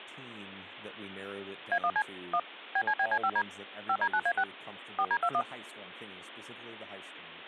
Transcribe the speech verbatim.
team that we narrowed it down to were all ones that everybody was very comfortable for the high school, I'm thinking specifically the high school.